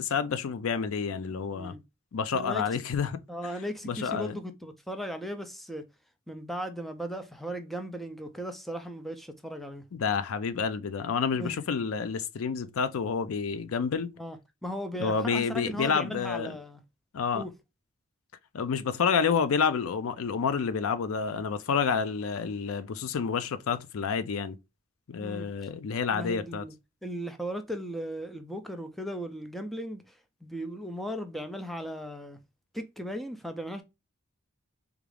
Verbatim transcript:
ساعات بشوفه بيعمل ايه يعني، اللي هو مم. بشقر انا عليه اكس كده. اه انا اكس كيوسي برضو بشقر. كنت بتفرج عليه، بس من بعد ما بدأ في حوار الجامبلينج وكده الصراحة ما بقتش اتفرج عليه. ده حبيب قلبي ده، او انا مش بشوف ال- الستريمز بتاعته وهو بيجامبل. اه ما هو بي... هو بي احسن حاجة بي ان هو بيلعب. بيعملها على. اه. قول. مش بتفرج عليه وهو بيلعب القما- القمار اللي بيلعبه ده، انا بتفرج على ال- البثوث المباشرة بتاعته في العادي يعني. مم. آه، اللي هي ما هي العادية بتاعته. ال- الحوارات ال- البوكر وكده والجامبلينج، بيقول قمار بيعملها على كيك باين، فبيعملها